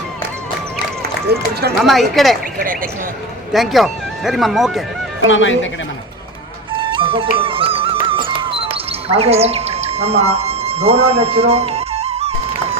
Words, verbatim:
మామ ఇక్కడే thank you సరే మామ ఓకే ಮಾಮ ಹಿಂದೆ ಕಡೆ ಮನೆ ಹಾಗೆ ನಮ್ಮ ಗೌರವ ನೆಚ್ಚಿನ